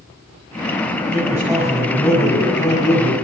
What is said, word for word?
Get responsible for living, for living.